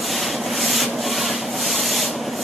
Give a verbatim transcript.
(no speech)